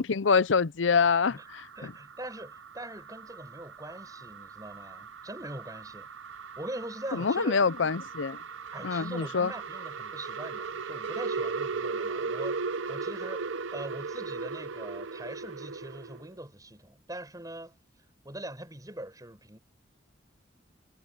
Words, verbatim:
苹果手机啊。但是但是跟这个没有关系，你知道吗？真没有关系。我跟你说是这样的。怎么会没有关系？哎，嗯，其实我用 Mac 用的很不习惯的，就我不太喜欢用苹果电脑。我我其实呃我自己的那个台式机其实是 Windows 系统，但是呢，我的两台笔记本是苹。